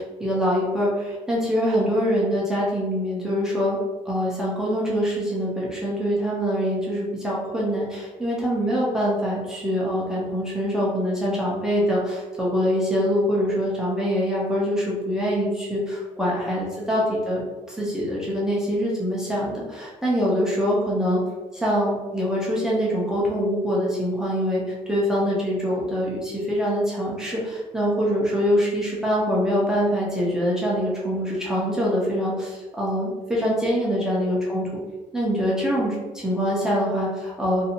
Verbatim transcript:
一个老一辈儿。那其实很多人的家庭里面，就是说，呃，想沟通这个事情的本身对于他们而言就是比较困难，因为他们没有办法去，呃，感同身受，可能像长辈的走过的一些路，或者说长辈也压根儿就是不愿意去管孩子到底的自己的这个内心是怎么想的。那有的时候可能像也会出现那种沟通无果的情况，因为对方的这种的语气非常的强势，那或者说又是一时半会儿没有办法解决的这样的一个冲突，是长久的非常呃，非常坚硬的这样的一个冲突。那你觉得这种情况下的话，呃